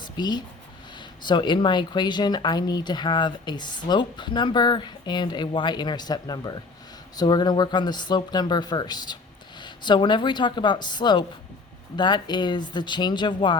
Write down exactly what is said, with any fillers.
b. So in my equation, I need to have a slope number and a y-intercept number. So we're going to work on the slope number first. So whenever we talk about slope, that is the change of y